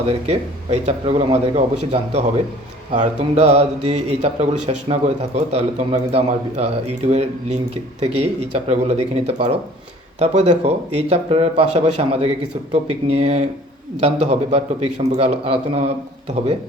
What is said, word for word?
আমাদেরকে এই চ্যাপ্টারগুলো আমাদেরকে অবশ্যই জানতে হবে। আর তোমরা যদি এই চ্যাপ্টারগুলো শেষ না করে থাকো তাহলে তোমরা কিন্তু আমার ইউটিউবের লিঙ্ক থেকেই এই চ্যাপ্টারগুলো দেখে নিতে পারো। তারপরে দেখো এই চ্যাপ্টারের পাশাপাশি আমাদেরকে কিছু টপিক নিয়ে জানতে হবে বা টপিক সম্পর্কে আলোচনা করতে হবে।